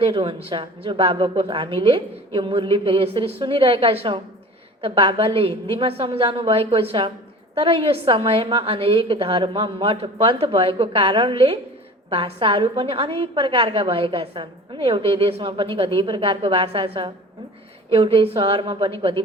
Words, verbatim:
हुन्छ। जो बाबाको हामीले यो मुरली फेरि यसरी सुनिरहेका छौँ। त बाबाले हिन्दीमा सम्झाउनु भएको छ, तर यो समयमा अनेक धर्म मठ पन्थ भएको कारणले भाषाहरू पनि अनेक प्रकारका भएका छन् हैन। एउटै देशमा पनि कति प्रकारको भाषा छ, एउटै सहरमा पनि कति